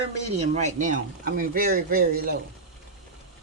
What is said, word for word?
Medium right now. I mean very, very low.